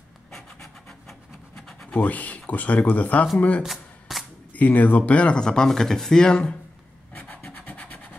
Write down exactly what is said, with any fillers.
Όχι, εικοσάρικο δεν θα έχουμε. Είναι εδώ πέρα, θα τα πάμε κατευθείαν.